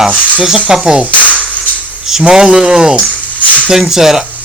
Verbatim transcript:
there's a couple small little things that